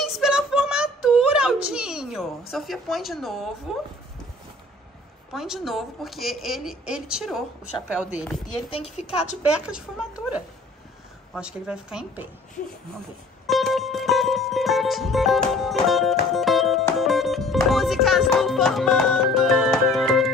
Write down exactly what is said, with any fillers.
pela formatura, Aldinho. Sofia, põe de novo. Põe de novo, porque ele, ele tirou o chapéu dele. E ele tem que ficar de beca de formatura. Eu acho que ele vai ficar em pé. Vamos ver. Músicas do formando.